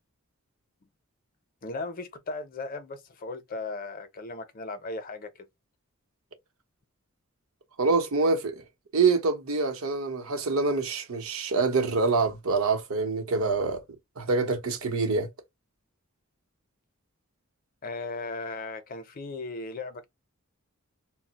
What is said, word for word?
لا مفيش، كنت قاعد زهقان بس فقلت اكلمك نلعب اي حاجة كده. خلاص موافق. ايه طب دي عشان انا حاسس ان انا مش مش قادر العب العاب فاهمني كده. محتاجة تركيز كبير يعني. آه كان في لعبة